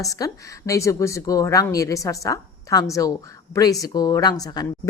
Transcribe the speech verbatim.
जागोन नैजौ गुजिगु रांनि रिचार्जआ थामजौ ब्रैजिगु रां जागोन